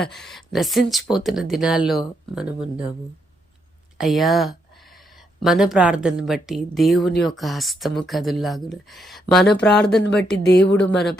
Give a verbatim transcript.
నశించిపోతున్న దినాల్లో మనం ఉన్నాము. అయ్యా, మన ప్రార్థన బట్టి దేవుని యొక్క హస్తము కదుల్లాగున, మన ప్రార్థన బట్టి దేవుడు మన